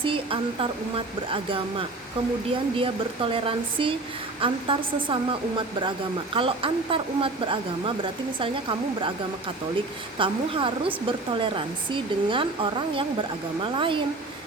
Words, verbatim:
antar umat beragama, kemudian dia bertoleransi antar sesama umat beragama. Kalau antar umat beragama berarti misalnya kamu beragama Katolik, kamu harus bertoleransi dengan orang yang beragama lain.